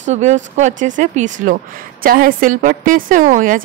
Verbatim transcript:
सुबह उसको अच्छे से पीस लो, चाहे सिलबट्टे से हो या